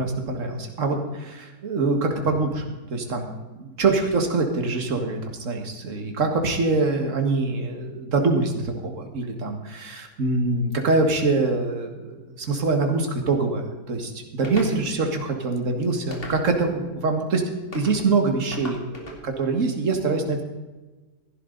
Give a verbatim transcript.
Ужасно понравился. А вот, э, как-то поглубже. То есть там, чё вообще хотел сказать-то режиссер или там сценарист? И как вообще они додумались до такого? Или там, м, какая вообще смысловая нагрузка итоговая? То есть добился режиссер, чё хотел, не добился? Как это вам? То есть здесь много вещей, которые есть, и я стараюсь на это